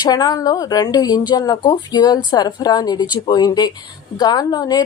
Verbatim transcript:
క్షణాల్లో రెండు ఇంజన్లకు ఫ్యూయల్ సరఫరా నిలిచిపోయింది. గాల్లోనే